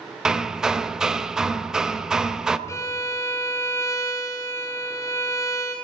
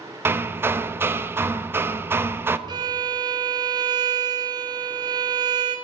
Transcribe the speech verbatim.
(no speech)